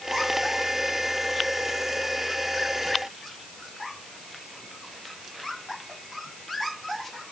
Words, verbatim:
(no speech)